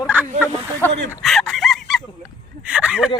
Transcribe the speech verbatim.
Môi